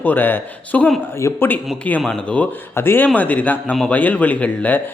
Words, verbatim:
போகிற சுகம் எப்படி முக்கியமானதோ அதே மாதிரி தான் நம்ம வயல்வெளிகளில்